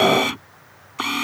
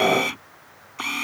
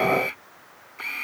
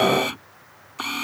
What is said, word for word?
(no speech)